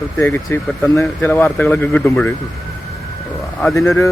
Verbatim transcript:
പ്രത്യേകിച്ച് പെട്ടെന്ന് ചില വാർത്തകളൊക്കെ കിട്ടുമ്പോൾ അതിനൊരു